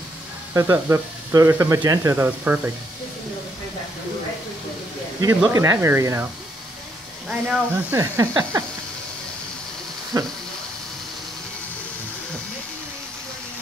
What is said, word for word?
Like the, the, the, the magenta, though, is perfect. You can look in that mirror, you know. I know.